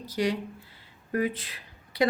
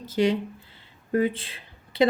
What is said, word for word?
iki, üç. Kenar